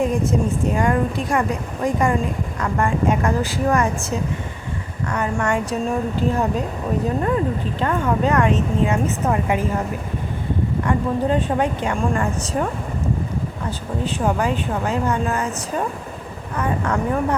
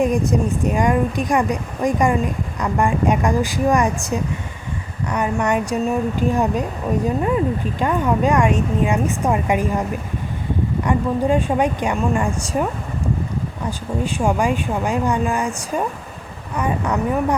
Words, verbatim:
গেছে, মিস্ত্রিরা রুটি খাবে, ওই কারণে আবার একাদশীও আছে আর মায়ের জন্য রুটি হবে, ওই জন্য রুটিটা হবে আর এই নিরামিষ তরকারি হবে। আর বন্ধুরা সবাই কেমন আছো? আশা করি সবাই সবাই ভালো আছো আর আমিও